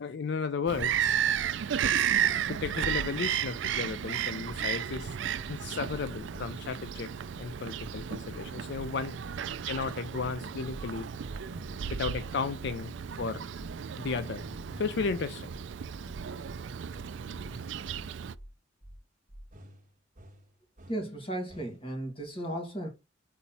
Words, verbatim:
Uh, in another words, the technical evolution of development and science is inseparable from strategic and political considerations. You know, one cannot advance meaningfully without accounting for the other. So it's really interesting. Yes, precisely. And this is also